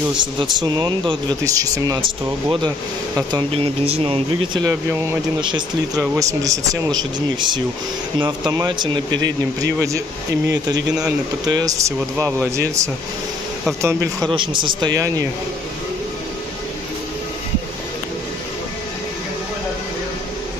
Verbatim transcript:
Datsun Ondo две тысячи семнадцатого года, автомобиль на бензиновом двигателе объемом один и шесть литра, восемьдесят семь лошадиных сил. На автомате, на переднем приводе, имеет оригинальный ПТС, всего два владельца. Автомобиль в хорошем состоянии.